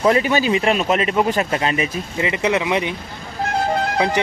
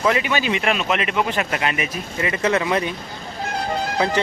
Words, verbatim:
quality मध्ये मित्रांनो quality बघू शकता कांद्याची रेड कलर मध्ये पंचा